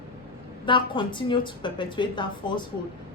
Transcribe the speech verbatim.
that continue to perpetuate that falsehood